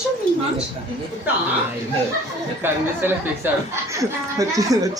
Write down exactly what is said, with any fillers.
fix